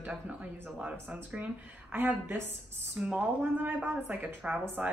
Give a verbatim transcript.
Definitely use a lot of sunscreen. I have this small one that I bought. It's like a travel size.